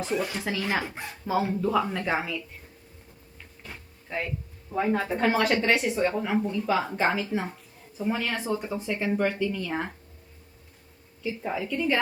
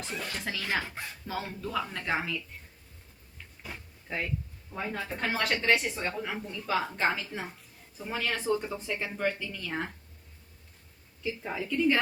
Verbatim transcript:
suot na sanina maong duha ang nagamit. Kay why not? Daghan mga siya dresses so ako na ang pong ipa gamit na. So mo niya nasuot ko tong second birthday niya. Cute ka. Yung kining